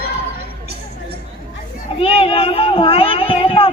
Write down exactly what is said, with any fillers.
अरे रामू भाई